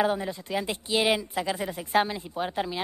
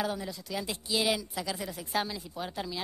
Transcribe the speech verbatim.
donde los estudiantes quieren sacarse los exámenes y poder terminar